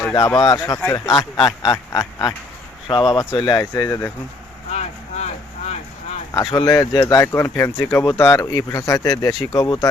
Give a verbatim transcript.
এই যে আবার সব ছেড়ে আয় আয় আয় আয় আয় সব আবার চলে আসছে। এই যে দেখুন আসলে যে যাই কোন ফ্যান্সি কবুতর এই পোষা চাইতে দেশি কবুতর